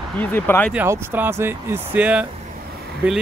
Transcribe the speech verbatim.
Diese breite Hauptstraße ist sehr belebt.